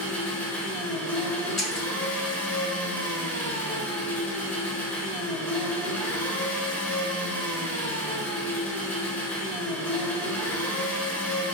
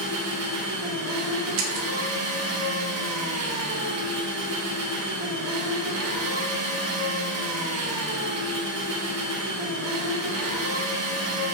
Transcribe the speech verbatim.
(no speech)